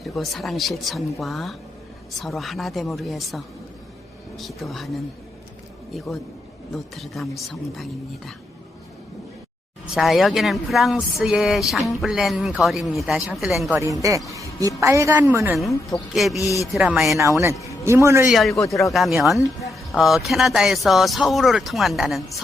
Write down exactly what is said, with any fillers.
그리고 사랑 실천과 서로 하나됨을 위해서 기도하는 이곳 노트르담 성당입니다. 자, 여기는 프랑스의 샹블렌 거리입니다. 샹틀렌 거리인데 이 빨간 문은 도깨비 드라마에 나오는 이 문을 열고 들어가면 어, 캐나다에서 서울호를 통한다는